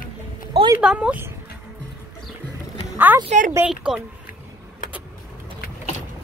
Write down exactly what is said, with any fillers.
Hoy vamos a hacer bacon.